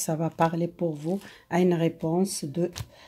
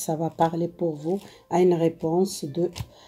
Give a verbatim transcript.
Ça va parler pour vous à une réponse de